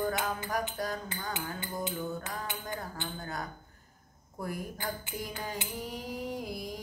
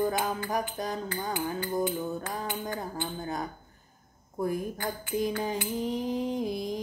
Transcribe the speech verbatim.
राम भक्त हनुमान बोलो राम राम राम। कोई भक्ति नहीं